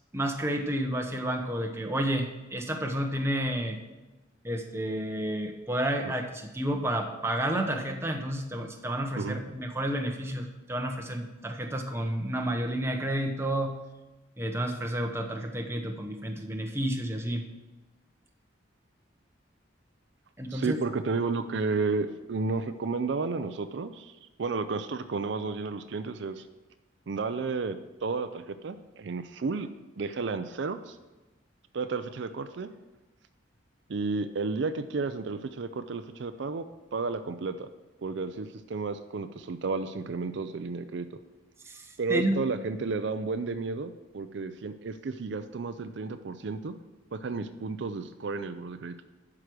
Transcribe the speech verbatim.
más crédito y va hacia el banco de que, oye, esta persona tiene este poder adquisitivo para pagar la tarjeta, entonces te, te van a ofrecer uh-huh. mejores beneficios, te van a ofrecer tarjetas con una mayor línea de crédito, eh, te van a ofrecer otra tarjeta de crédito con diferentes beneficios y así. Entonces, sí, porque te digo, lo que nos recomendaban a nosotros, bueno, lo que nosotros recomendamos más bien a los clientes es dale toda la tarjeta en full, déjala en ceros, espérate la fecha de corte y el día que quieras entre la fecha de corte y la fecha de pago, págala completa, porque así el sistema es cuando te soltaba los incrementos de línea de crédito. Pero el... esto a la gente le da un buen de miedo porque decían, es que si gasto más del treinta por ciento, bajan mis puntos de score en el buro de crédito.